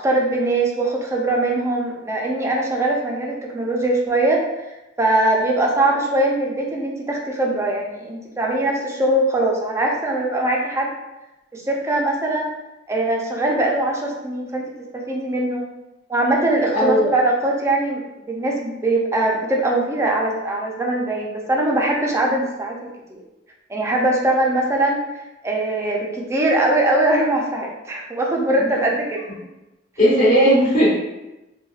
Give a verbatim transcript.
أختلط بناس وآخد خبرة منهم، لإني أنا شغّالة في مجال التكنولوجيا شوية، فبيبقى صعب شوية من البيت إن أنتِ تاخدي خبرة، يعني أنتِ بتعملي نفس الشغل وخلاص، على عكس لمّا بيبقى معاكِ حد في الشركة مثلًا آآ شغّال بقى له عشر سنين، فأنتِ بتستفيدي منه، وعامةً الاختلاط آه. والعلاقات يعني بالناس بيبقى بتبقى مفيدة على الس على الزمن البعيد، بس أنا ما باحبش عدد الساعات الكتير، يعني أحب أشتغل مثلًا آآ بالكتير أوي، أوي أربع ساعات وآخد مرتب قد كده. يا سلام!